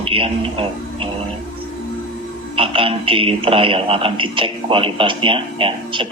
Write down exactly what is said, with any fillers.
kemudian uh, uh, akan di trial, akan dicek kualitasnya ya.